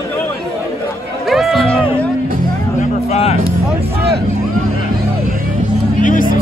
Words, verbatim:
Number five. Oh shit! Yeah. Give me some